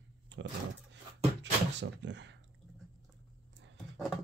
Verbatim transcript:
Uh, try something there.